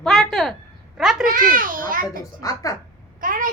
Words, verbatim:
पहाट रात्रीची आता आता काय